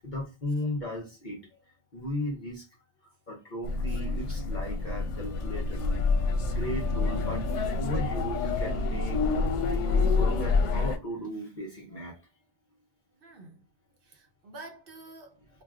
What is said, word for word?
The phone does it. We risk a trophy, it's like a calculator. Great tool, but overuse can make us forget how to do basic math. Hmm. But uh,